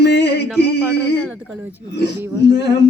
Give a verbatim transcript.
நம்ம பாடுறது அல்லது கழுவச்சு